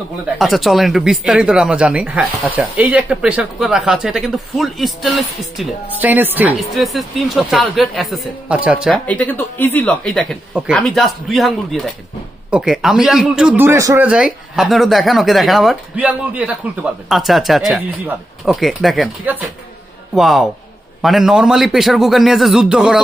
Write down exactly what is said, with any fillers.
আচ্ছা চলেন একটু বিস্তারিত আমরা জানি। হ্যাঁ আচ্ছা, এই যে একটা প্রেসার কুকার রাখা আছে, এটা কিন্তু ফুল স্টেনলেস স্টিলের, স্টেনলেস স্টিল স্টেনলেস তিনশো চার গ্রেড এসএস এর। আচ্ছা আচ্ছা, এটা কিন্তু ইজি লক। এই দেখেন, আমি জাস্ট দুই আঙ্গুল দিয়ে দেখেন। ওকে, আমি একটু দূরে সরে যাই, আপনারও দেখান। ওকে দেখেন, আবার দুই আঙ্গুল দিয়ে এটা খুলতে পারবেন। আচ্ছা আচ্ছা আচ্ছা, ইজি ভাবে। ওকে দেখেন, ঠিক আছে। ওয়াও, মানে নরমালি প্রেসার কুকার নিয়ে যে যুদ্ধ করা